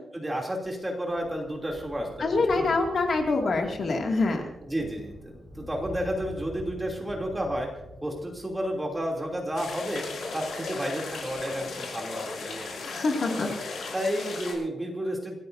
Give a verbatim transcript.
যদি আসার চেষ্টা করা হয় তাহলে দুই টার সময় আসতে আসলে নাইট আউট না নাইট ওভার আসলে। হ্যাঁ। জি, জি। তো তখন দেখা যাবে যদি দুই টার সময় ঢোকা হয়, হোস্টেল সুপারের বকা-ঝকা যা হবে তার থেকে বাইরে থাকা অনেকাংশে ভালো হবে। তাই মিরপুর স্টেট